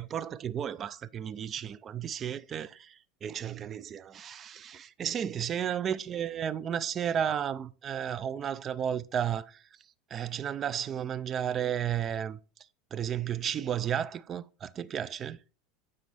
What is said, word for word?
importa chi vuoi, basta che mi dici quanti siete e ci organizziamo. E senti, se invece una sera eh, o un'altra volta eh, ce ne andassimo a mangiare, per esempio, cibo asiatico, a te piace?